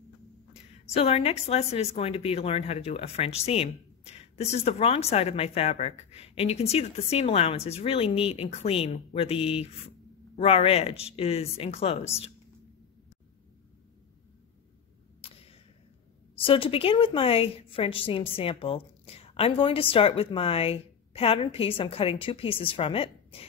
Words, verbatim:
So our next lesson is going to be to learn how to do a French seam. This is the wrong side of my fabric, and you can see that the seam allowance is really neat and clean where the raw edge is enclosed. So to begin with my French seam sample, I'm going to start with my pattern piece. I'm cutting two pieces from it,